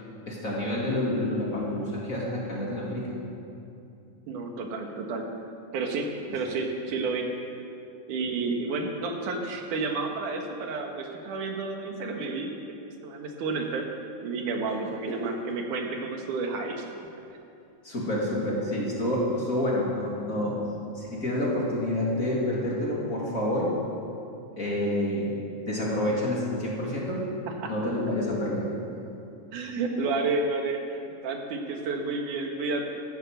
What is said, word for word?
está al nivel de, los- de la papusa que hacen acá en Latinoamérica. No, total, total. Pero sí, pero sí, sí lo vi. Y, y bueno, no, Santi, te llamaba para eso, para, pues que estaba viendo Instagram y vi que este man estuvo en el F E P y dije, wow, lo tengo que llamar, que me cuente cómo estuvo de hype. Súper, súper, sí, estuvo, estuvo bueno. No, no, si tienes la oportunidad de perdértelo, por favor, eh, desaprovechala al cien por ciento, no te lo vayas a perder. Lo haré, lo haré. Santi, que estés muy bien, cuídate.